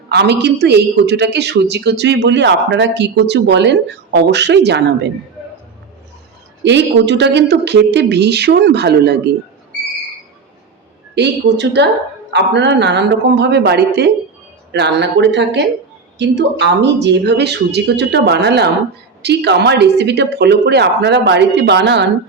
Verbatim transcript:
আমি কিন্তু এই কচুটাকে সুজি কচুই বলি, আপনারা কি কচু বলেন অবশ্যই জানাবেন। এই কচুটা কিন্তু খেতে ভীষণ ভালো লাগে। এই কচুটা আপনারা নানান রকমভাবে বাড়িতে রান্না করে থাকেন, কিন্তু আমি যেভাবে সুজি কচুটা বানালাম ঠিক আমার রেসিপিটা ফলো করে আপনারা বাড়িতে বানান,